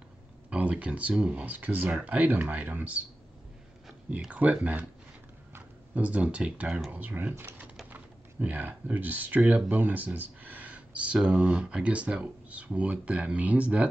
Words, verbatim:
all the consumables, because our item items, the equipment, those don't take die rolls, right? Yeah, they're just straight up bonuses. So I guess that's what that means. That